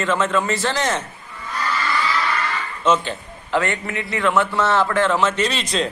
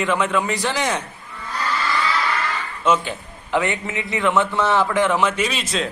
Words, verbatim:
રમત રમી છે ને? ઓકે, હવે એક મિનિટની રમતમાં આપણે રમત એવી છે